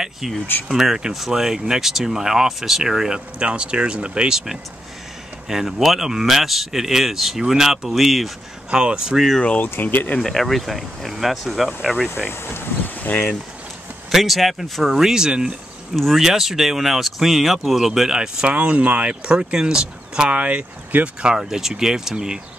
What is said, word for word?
huge American flag next to my office area downstairs in the basement. And what a mess it is. You would not believe how a three-year-old can get into everything and messes up everything. And things happen for a reason. Yesterday when I was cleaning up a little bit, I found my Perkins Pie gift card that you gave to me